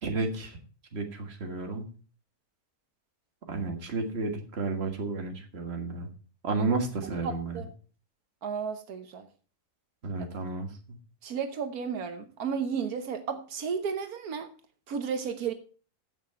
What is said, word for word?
Çilek. Çilek çok seviyorum. Aynen çilek ve erik galiba çok öne çıkıyor bende. Ananas da Çok severim ben. tatlı. Ananas da güzel. Evet, Evet. ananas. Çilek çok yemiyorum ama yiyince sev. Ab- Şey denedin mi? Pudra şekeri.